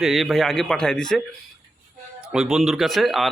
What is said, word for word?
এই ভাই আগে পাঠিয়ে দিছে ওই বন্ধুর কাছে। আর